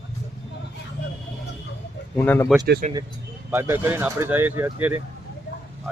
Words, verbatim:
ઉનાના બસ સ્ટેશને bye bye કરીને આપણે જઈએ છીએ અત્યારે